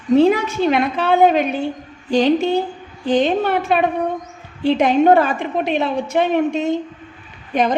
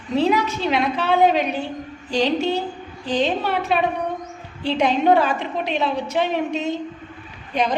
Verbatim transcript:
మీనాక్షి వెనకాలే వెళ్ళి, ఏంటి ఏం మాట్లాడవు, ఈ టైంలో రాత్రిపూట ఇలా వచ్చావేంటి, ఎవరి